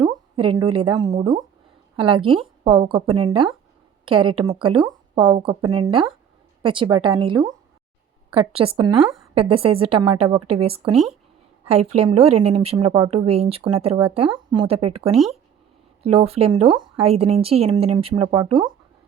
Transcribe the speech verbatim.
రెండు లేదా మూడు, అలాగే పావు కప్పు నిండా క్యారెట్ ముక్కలు, పావు కప్పు నిండా పచ్చి బఠానీలు, కట్ చేసుకున్న పెద్ద సైజు టమాటా ఒకటి వేసుకొని హై ఫ్లేమ్లో రెండు నిమిషంల పాటు వేయించుకున్న తర్వాత మూత పెట్టుకొని లో ఫ్లేమ్లో ఐదు నుంచి ఎనిమిది నిమిషంల పాటు